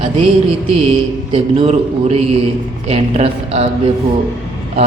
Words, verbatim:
ಅದೇ ರೀತಿ ತೆಗ್ನೂರು ಊರಿಗೆ ಎಂಟ್ರೆನ್ಸ್ ಆಗಬೇಕು.